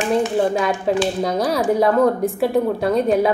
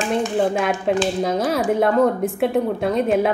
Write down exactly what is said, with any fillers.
இதில் வந்து ஆட் பண்ணியிருந்தாங்க. அது இல்லாமல் ஒரு பிஸ்கட்டும் கொடுத்தாங்க. இது எல்லாம்